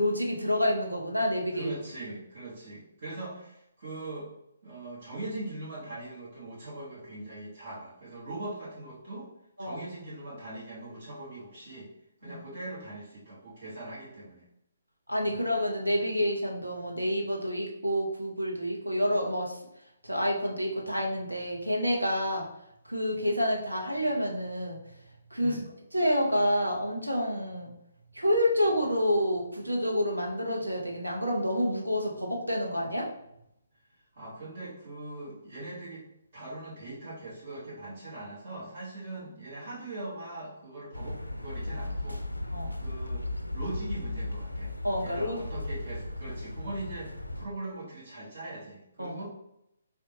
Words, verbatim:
로직이 들어가 있는 것보다 내비게임. 그렇지, 그렇지. 그래서 그 어, 정해진 길로만 다니는 것들은 오차범위가 굉장히 작아. 그래서 로봇 같은 것도 어. 정해진 길로만 다니게 하면 오차범위 없이 그냥 음. 그대로 다닐 수 있다고 계산하기 때문에. 아니 그러면 내비게이션도 뭐 네이버도 있고 구글도 있고 여러 뭐 저 아이폰도 있고 다 있는데 걔네가 그 계산을 다 하려면은 그 음. 소프트웨어가 엄청 효율적으로 구조적으로 만들어져야 되겠네. 안 그러면 너무 무거워서 버벅대는 거 아니야? 아, 근데 그 얘네들이 다루는 데이터 개수가 그렇게 많지는 않아서 사실은 얘네 하드웨어가 그거를 버벅거리진 않고 어. 그 로직이 문제인 것 같아. 어, 얘를 로... 어떻게 계속 그렇지. 그건 이제 프로그래머들이 잘 짜야지. 그리고 어.